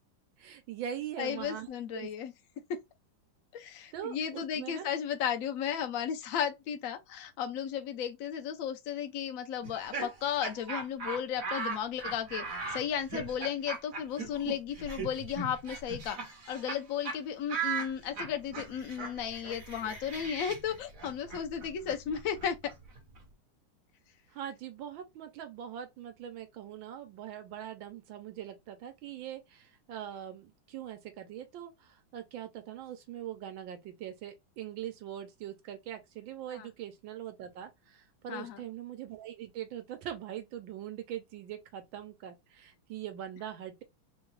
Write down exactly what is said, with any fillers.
यही है सही में वहाँ सुन रही इस है। तो ये तो उसमें देखिए ना सच बता रही हूँ मैं हमारे साथ भी था। हम लोग जब भी देखते थे तो सोचते थे कि मतलब अ, पक्का जब भी हम लोग बोल रहे हैं अपना दिमाग लगा के सही आंसर बोलेंगे तो फिर वो सुन लेगी, फिर वो बोलेगी हाँ आपने सही कहा और गलत बोल के भी उम, उम, ऐसे करती थी उम, उम, नहीं ये तो वहाँ तो नहीं है। तो हम लोग सोचते थे कि सच में है। हाँ जी, बहुत मतलब बहुत मतलब मैं कहूँ ना बड़ा बड़ा डम सा मुझे लगता था कि ये अ, क्यों ऐसे कर रही है। तो अ, क्या होता था ना उसमें वो गाना गाती थी ऐसे इंग्लिश वर्ड्स यूज़ करके, एक्चुअली वो हाँ, एजुकेशनल होता था। पर हाँ, उस हाँ। टाइम ना मुझे बड़ा इरिटेट होता था, भाई तू ढूँढ के चीज़ें ख़त्म कर कि ये बंदा हटे।